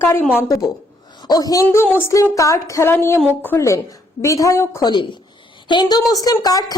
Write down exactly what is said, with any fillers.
কারী মন্তব্য ও হিন্দু মুসলিম কার্ড খেলা নিয়ে মুখ খুললেন বিধায়ক খলিল। হিন্দু মুসলিম কার্ড